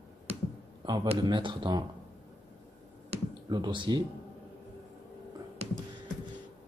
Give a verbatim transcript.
On va le mettre dans le dossier.